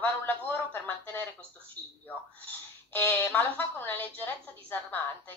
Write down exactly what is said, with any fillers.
trovare un lavoro per mantenere questo figlio, eh, ma lo fa con una leggerezza disarmante.